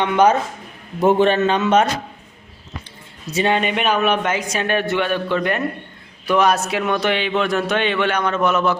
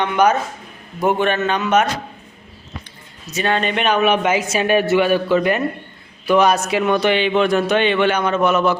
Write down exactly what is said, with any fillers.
Number বগুড়ার number যিনারা নেবেন আপনারা বাইক সেন্টারে যোগাযোগ করবেন। তো আজকের মতো এই পর্যন্ত, এই বলে আমার বলা